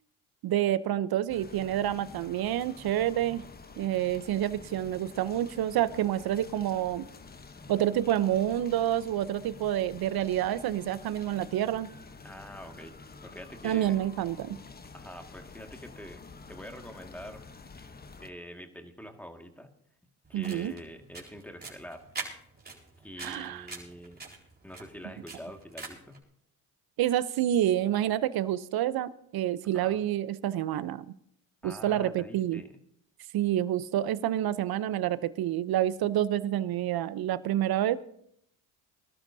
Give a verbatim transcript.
De pronto sí, tiene drama también, chévere, eh, ciencia ficción me gusta mucho, o sea, que muestra así como otro tipo de mundos u otro tipo de, de realidades, así sea acá mismo en la Tierra, Ah, ok. Pues fíjate también me que, encantan. ajá, pues fíjate que te, te voy a recomendar eh, mi película favorita, Ujú. que es Interestelar. Y no sé si la has escuchado, si la has visto. Esa sí, imagínate que justo esa, eh, sí la Ajá. vi esta semana, justo la Ah, la repetí. viste. Sí, justo esta misma semana me la repetí, la he visto dos veces en mi vida. La primera vez